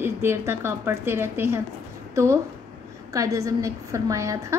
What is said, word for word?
इस देर तक आप पढ़ते रहते हैं। तो कायद-ए-आज़म ने फरमाया था